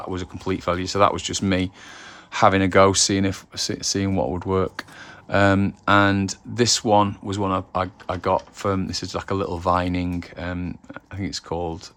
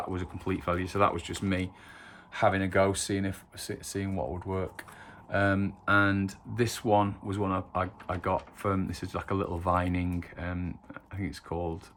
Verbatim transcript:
That was a complete failure. So that was just me having a go, seeing if seeing what would work. Um, and this one was one I, I, I got from, this is like a little vining, um, I think it's called